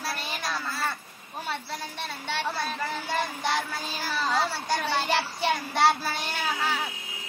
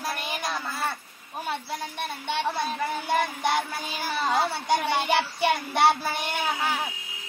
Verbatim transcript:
नमः ओम अद्वनंद नंदात्मने नमः ओम अंतर्वैराग्य नंदात्मने नमः